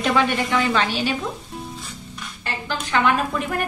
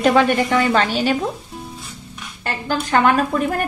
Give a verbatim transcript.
এবার এটাকে আমি বানিয়ে নেব। একদম সামান্য পরিমাণে